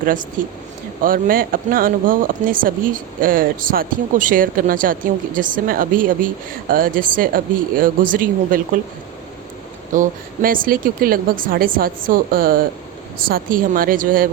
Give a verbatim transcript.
ग्रस्त थी और मैं अपना अनुभव अपने सभी साथियों को शेयर करना चाहती हूँ जिससे मैं अभी अभी जिससे अभी गुज़री हूँ बिल्कुल। तो मैं इसलिए क्योंकि लगभग साढ़े सात सौ साथी हमारे जो है